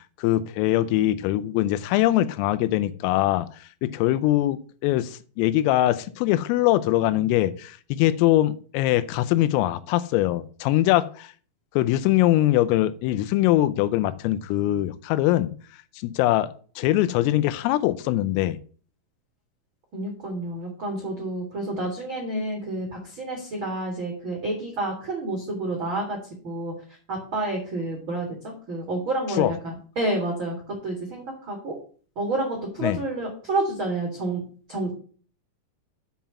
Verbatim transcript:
그 배역이 결국은 이제 사형을 당하게 되니까 결국 에, 스- 얘기가 슬프게 흘러 들어가는 게 이게 좀 에, 가슴이 좀 아팠어요. 정작 그 류승용 역을 이 류승용 역을 맡은 그 역할은 진짜 죄를 저지른 게 하나도 없었는데. 그니까요. 약간 저도 그래서 나중에는 그 박신혜 씨가 이제 그 아기가 큰 모습으로 나와가지고 아빠의 그 뭐라 해야 되죠? 그 억울한 거를 추억. 약간 네, 맞아요. 그것도 이제 생각하고 억울한 것도 네. 풀어주려 풀어주잖아요. 정, 정